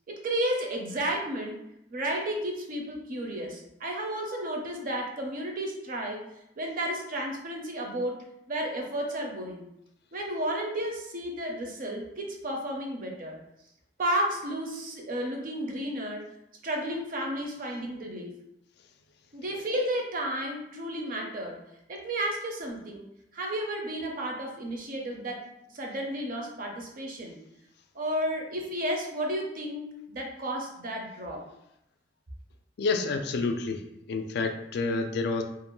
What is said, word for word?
It creates excitement. Variety keeps people curious. I have also noticed that communities thrive when there is transparency about where efforts are going. When volunteers see the result, kids performing better. Parks lose, uh, looking greener, struggling families finding relief. They feel their time truly mattered. Let me ask you something. Have you ever been a part of initiative that suddenly lost participation? Or if yes, what do you think that caused that drop? Yes, absolutely. In fact, uh, there was